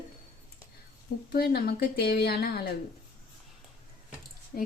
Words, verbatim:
உப்பு நமக்கு தேவையான அளவு.